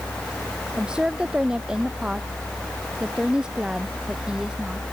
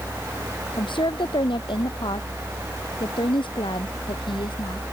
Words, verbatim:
Observe the turnip in the pot. The turn is glad that he is not.